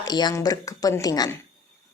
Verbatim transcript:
yang berkepentingan.